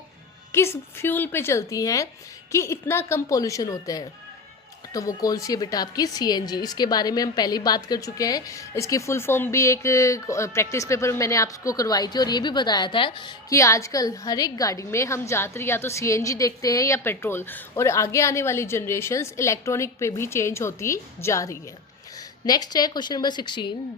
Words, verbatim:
किस फ्यूल पे चलती हैं कि इतना कम पोल्यूशन होते हैं, तो वो कौन सी है बेटा आपकी सी एन जी। इसके बारे में हम पहले ही बात कर चुके हैं, इसकी फुल फॉर्म भी एक प्रैक्टिस पेपर में मैंने आपको करवाई थी और ये भी बताया था कि आजकल हर एक गाड़ी में हम ज़्यादातर या तो सी एन जी देखते हैं या पेट्रोल, और आगे आने वाली जनरेशन्स इलेक्ट्रॉनिक पे भी चेंज होती जा रही है। नेक्स्ट है क्वेश्चन नंबर सिक्सटीन,